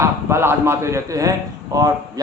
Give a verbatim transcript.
बल आजमाते रहते हैं और